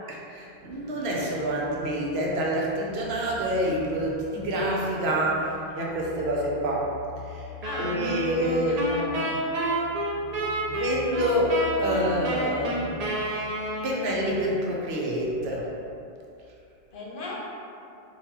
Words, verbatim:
Non è solo handmade, è dall'artigianato e i prodotti di grafica e a queste cose qua. E vendo eh, pennelli per Procreate. Penne?